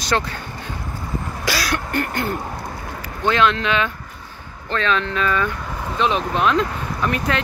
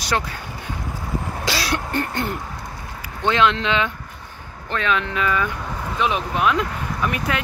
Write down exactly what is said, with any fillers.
Sok olyan, olyan dolog van, amit egy